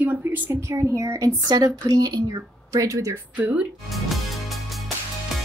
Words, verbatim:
You want to put your skincare in here instead of putting it in your fridge with your food.